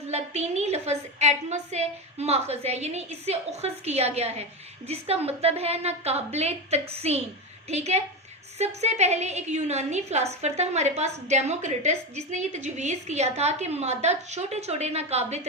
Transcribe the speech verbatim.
लतीनी लफ्ज़ एटमस से माखज़ है, यानी इससे उखज़ किया गया है, जिसका मतलब है ना काबिल तकसीम। ठीक है, सबसे पहले एक यूनानी फ़िलासफ़र था हमारे पास डेमोक्रिटस, जिसने ये तजवीज़ किया था कि मादा छोटे छोटे नाकाबिल